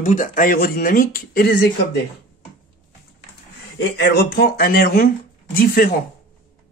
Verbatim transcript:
bout aérodynamique et les écopes d'air. Et elle reprend un aileron différent.